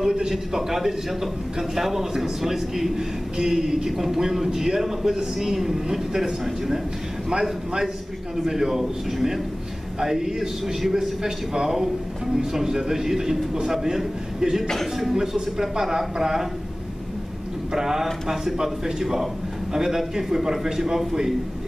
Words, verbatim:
noite a gente tocava, eles já cantavam as canções que, que, que compunham no dia. Era uma coisa assim muito interessante, né? Mas, mas explicando melhor o surgimento, aí surgiu esse festival em São José do Egito, a gente ficou sabendo, e a gente começou a se preparar para para participar do festival. Na verdade, quem foi para o festival foi